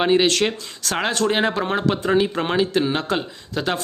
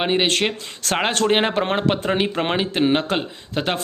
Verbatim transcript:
રહેશે. શાળા છોડ્યાના પ્રમાણપત્રની પ્રમાણિત નકલ તથા